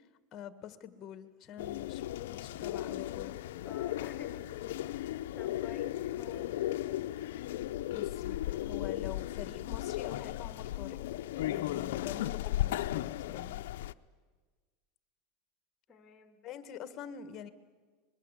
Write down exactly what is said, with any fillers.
Uh, basketball عشان أنا مش مش بتابع أوي كورة. بصي هو لو فريق مصري أو حاجة عمر طارق فري كوره. تمام. انت اصلا يعني